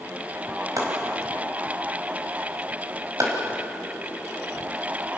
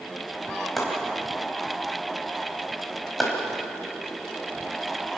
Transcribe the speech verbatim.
(no speech)